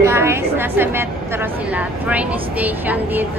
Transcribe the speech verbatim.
Guys, nasa metro sila. Train station dito